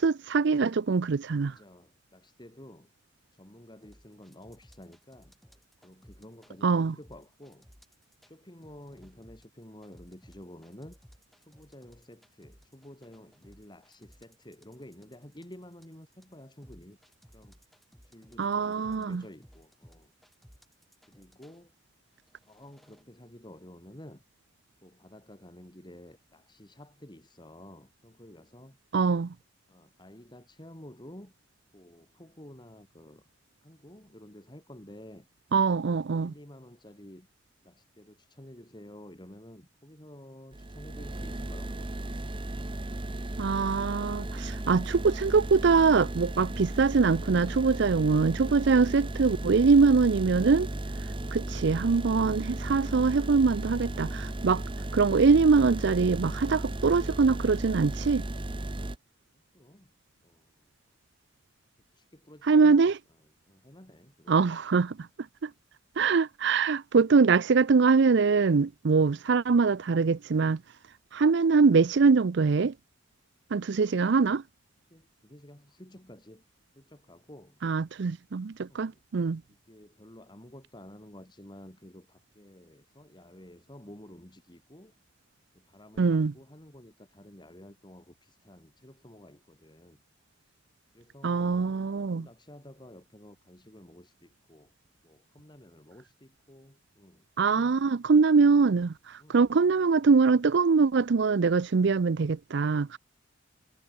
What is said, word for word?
또 사기가 조금 그렇잖아. 맞아. 낚싯대도 전문가들이 쓰는 건 너무 비싸니까 뭐 그 그런 것까지 어, 필요가 없고 쇼핑몰, 인터넷 쇼핑몰 이런 데 뒤져보면은 초보자용 세트, 초보자용 릴 낚시 세트 이런 게 있는데 한 일, 이만 원이면 살 거야 충분히. 그럼 줄도 다 아, 매겨져 있고 어. 그리고 정 그렇게 사기가 어려우면은 뭐 바닷가 가는 길에 낚시 샵들이 있어. 그럼 거기 가서 어, 어, 아이가 체험으로 뭐 포구나 그 항구 이런 데서 할 건데 어, 어, 어. 일, 이만 원짜리 낚싯대를 추천해 주세요 이러면은 거기서 추천해 줄 수 있을 거라고. 아, 아, 초보 생각보다 뭐 막 비싸진 않구나. 초보자용은 초보자용 세트 뭐 일, 이만 원이면은 그치 한번 해- 사서 해볼 만도 하겠다. 막 그런 거 일, 이만 원짜리 막 하다가 부러지거나 그러진 않지? 그럼 어, 그렇게 쉽게 부러지진 않아. 할만해? 어, 어, 할만해. 어, 그냥 보통 낚시 같은 거 하면은 뭐 사람마다 다르겠지만 하면 한 몇 시간 정도 해? 한 두세 시간 하나? 이렇게 두세 시간 훌쩍 가지. 훌쩍 가고 아, 두세 시간 어, 잠깐? 응. 이게 별로 아무것도 안 하는 것 같지만 그래도 밖에서 야외에서 몸을 움직이고 그 바람을 응. 맞고 하는 거니까 다른 야외 활동하고 비슷한 체력 소모가 있거든. 그래서 어, 뭐 낚시하다가 옆에서 간식을 먹을 수도 있고 뭐 컵라면을 먹을 수도 있고 음, 하면 아, 컵라면. 음, 그럼 컵라면 같은 거랑 뜨거운 물 같은 거는 내가 준비하면 되겠다.